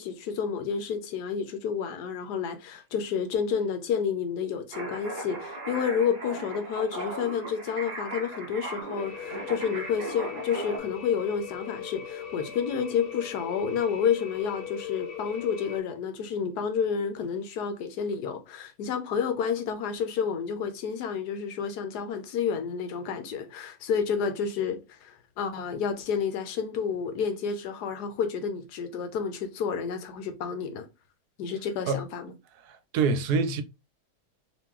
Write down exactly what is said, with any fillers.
起去做某件事情啊，一起出去玩啊，然后来就是真正的建立你们的友情关系。因为如果不熟的朋友只是泛泛之交的话，他们很多时候就是你会先就是可能会有一种想法是，我跟这个人其实不熟，那我为什么要就是帮助这个人呢？就是你帮助人可能需要给些理由。你像朋友关系的话，是不是我们就会倾向于就是说像交换资源的那种感觉？所以这个就是呃，要建立在深度链接之后，然后会觉得你值得这么去做，人家才会去帮你呢。你是这个想法吗？对，所以其